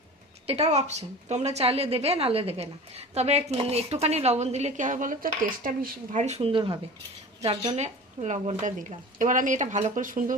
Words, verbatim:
এটাও অপশন, তোমরা চাইলে দেবে নালে দেবে না, তবে একটুখানি লবণ দিলে কী হবে বলো তো, টেস্টটা ভারী সুন্দর হবে, যার জন্যে লবণটা দিলাম। এবার আমি এটা ভালো করে সুন্দর